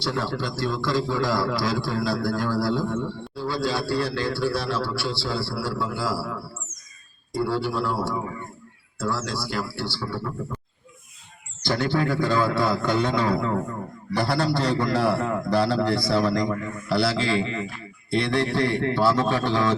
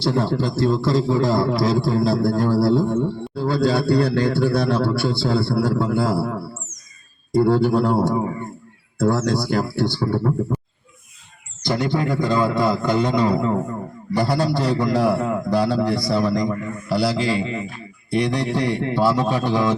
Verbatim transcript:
ప్రతి ఒక్కరికి కూడా పేరు పేరున ధన్యవాదాలు. జాతీయ నేత్రదాన పక్షోత్సవాల సందర్భంగా ఈరోజు మనం అవేర్నెస్ క్యాంప్ తీసుకుంటున్నాం. చనిపోయిన తర్వాత కళ్ళను దహనం చేయకుండా దానం చేస్తామని, అలాగే ఏదైతే పాము కాటు